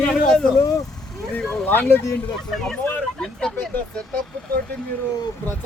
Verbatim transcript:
Long లో తీయండి. ఎంత పెద్ద సెటప్ తోటి మీరు